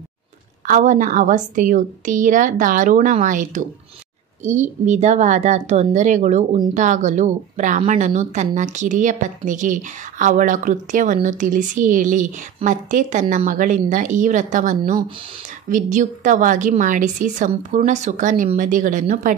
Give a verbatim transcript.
ಅವನ ಅವಸ್ಥೆಯು ತೀರಾ ದಾರುಣವಾಯಿತು. ಈ ವಿಧವಾದ ತೊಂದರೆಗಳು ಉಂಟಾಗಲು ಬ್ರಾಹ್ಮಣನು ತನ್ನ ಕಿರಿಯ ಪತ್ನಿಗೆ ಅವಳ ಕೃತ್ಯವನ್ನು ತಿಳಿಸಿ ಹೇಳಿ ಮತ್ತೆ ತನ್ನ ಮಗಳಿಂದ ಈ ವ್ರತವನ್ನು ವಿದ್ಯುಕ್ತವಾಗಿ ಮಾಡಿಸಿ ಸಂಪೂರ್ಣ ಸುಖ ನೆಮ್ಮದಿಗಳನ್ನು ಪಡೆ